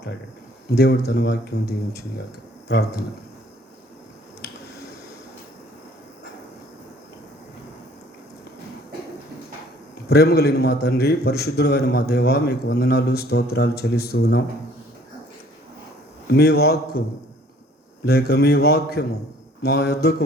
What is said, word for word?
దేవుడు తన వాక్యం దీవించును గాక. ప్రార్థన. ప్రేమ కలిగిన మా తండ్రి, పరిశుద్ధుడు అయిన మా దేవ, మీకు వందనాలు స్తోత్రాలు చెల్లిస్తూ ఉన్నాం. మీ వాక్కు లేక మీ వాక్యము మా యొద్దకు